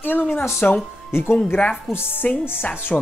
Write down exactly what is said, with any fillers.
iluminação e com gráficos sensacionais.